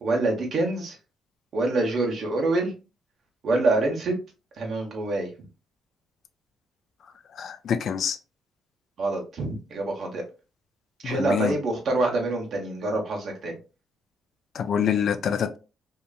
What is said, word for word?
ولا ديكنز ولا جورج اورويل ولا ارنست هيمنجواي؟ ديكنز. غلط، اجابه خاطئه. شيلها مين؟ طيب واختار واحده منهم تانيين، جرب حظك تاني. طب قول لي التلاتة